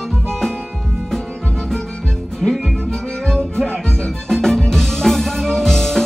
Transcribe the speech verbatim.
(no speech)